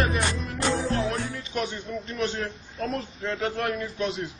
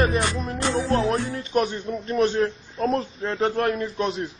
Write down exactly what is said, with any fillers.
They have many unit courses, almost thirty-one unit courses.